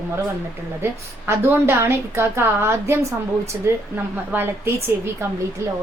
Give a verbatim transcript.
Tumour വന്നിട്ടുള്ളത്. അതുകൊണ്ടാണ് ഇക്കാക്ക് ആദ്യം സംഭവിച്ചത് നമ്മ വലത്തേ ചെവി കംപ്ലീറ്റ്